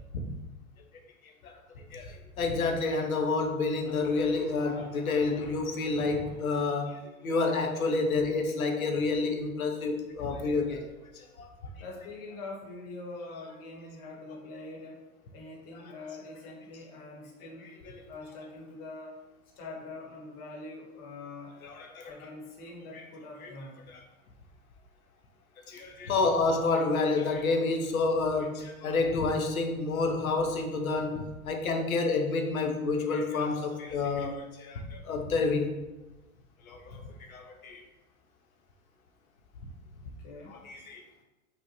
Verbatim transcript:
Exactly, and the world building the really uh, detailed, you feel like uh, you are actually there. It's like a really impressive uh, video game. The speaking of video uh, game, have to the played anything uh, recently? I'm still uh, stuck into the Starcraft and value. Uh, I can see that put of long. Oh, uh, Scott Valley, the game is so uh, addictive. I sink more hours into that. I can care admit my visual forms of uh, uh, therapy. Okay.